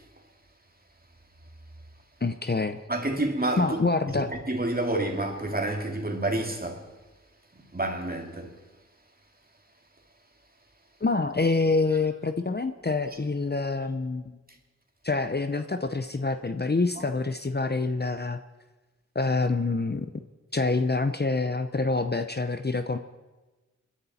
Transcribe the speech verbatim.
Okay. Ma che tip ma Ma tu guarda che tipo di lavori? Ma puoi fare anche tipo il barista, banalmente. Ma, ehm, praticamente il mhmm, cioè in realtà potresti fare il barista, potresti fare il ehm, cioè il anche altre robe, cioè per dire com